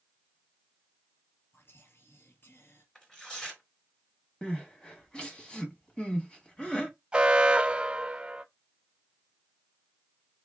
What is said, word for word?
Whatever you do.